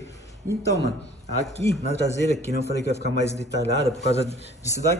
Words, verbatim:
Então, mano, aqui na traseira, que não falei que vai ficar mais detalhada por causa disso daqui.